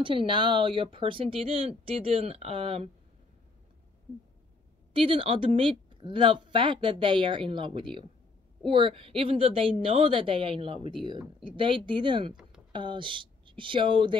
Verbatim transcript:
until now your person didn't didn't um didn't admit the fact that they are in love with you, or even though they know that they are in love with you, they didn't uh, sh show their